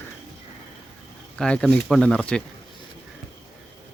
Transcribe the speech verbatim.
കായൊക്കെ നിൽപ്പുണ്ട് നിറച്ച്.